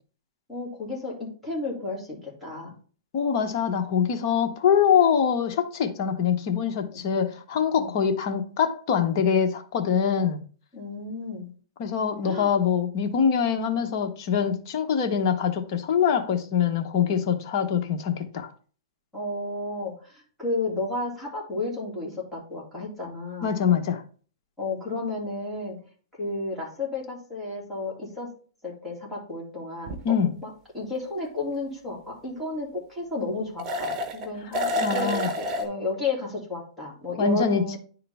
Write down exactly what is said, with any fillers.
어, 거기서 이템을 구할 수 있겠다. 어, 맞아. 나 거기서 폴로 셔츠 있잖아. 그냥 기본 셔츠. 한국 거의 반값도 안 되게 샀거든. 음, 그래서 너가 뭐 미국 여행하면서 주변 친구들이나 가족들 선물할 거 있으면은 거기서 사도 괜찮겠다. 어, 그, 너가 사 박 오 일 정도 있었다고 아까 했잖아. 맞아, 맞아. 어, 그러면은 그 라스베가스에서 있었을 때 사 박 오 일 동안, 어, 응. 막 이게 손에 꼽는 추억. 아, 이거는 꼭 해서 너무 좋았다. 혹은, 아, 이게 어, 어, 여기에 가서 좋았다. 뭐 완전 이런, 있지.